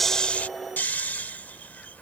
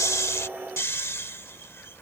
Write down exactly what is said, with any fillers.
(no speech)